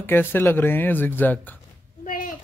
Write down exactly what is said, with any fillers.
कैसे लग रहे हैं जिगजैग?